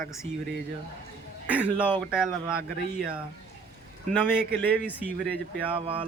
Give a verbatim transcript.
Sewerage log ਟੈਲ ਲੱਗ ਰਹੀ ਆ, ਨਵੇਂ ਕਿਲੇ ਵੀ ਸੀਵਰੇਜ ਪਿਆ ਵਾ।